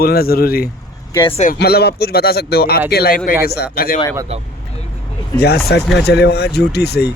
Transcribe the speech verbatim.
बोलना जरूरी है। कैसे, मतलब आप कुछ बता सकते हो आपके लाइफ का किस्सा? अजय भाई बताओ। जहाँ सच ना चले वहाँ झूठी सही।